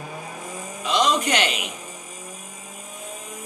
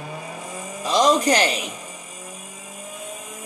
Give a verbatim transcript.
Okay.